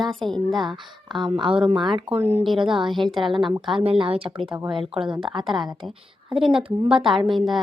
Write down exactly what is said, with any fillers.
ಆಸೆಯಿಂದ ಅವರು ಮಾಡ್ಕೊಂಡಿರೋದು ಹೇಳ್ತಾರಲ್ಲ, ನಮ್ಮ ಕಾಲ ಮೇಲೆ ನಾವೇ ಚಪ್ಪಡಿ ತಗೋ ಹೇಳ್ಕೊಳ್ಳೋದು ಅಂತ, ಆ ಥರ ಆಗುತ್ತೆ. ಅದರಿಂದ ತುಂಬ ತಾಳ್ಮೆಯಿಂದ